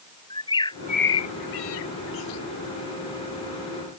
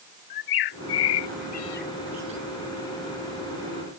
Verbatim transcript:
(no speech)